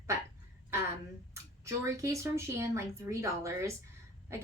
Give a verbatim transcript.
But um, jewelry case from Shein, like three dollars.